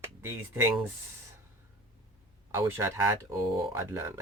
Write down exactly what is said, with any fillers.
these things I wish I'd had or I'd learned